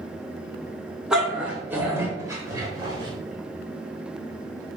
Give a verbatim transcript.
(no speech)